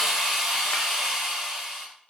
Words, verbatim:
(no speech)